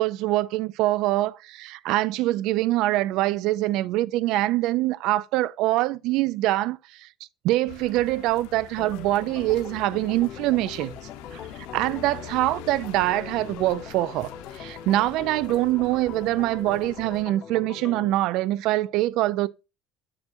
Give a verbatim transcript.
was working for her, and she was giving her advices and everything. And then after all these done, they figured it out that her body is having inflammations, and that's how that diet had worked for her. Now when I don't know whether my body is having inflammation or not, and if I'll take all those